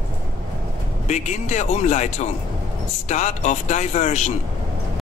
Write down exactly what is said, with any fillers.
Beginn der Umleitung. Start of Diversion.